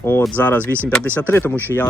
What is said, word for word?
От зараз вісім п'ятдесят три, тому що я